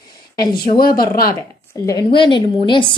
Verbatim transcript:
الجواب الرابع: العنوان المناسب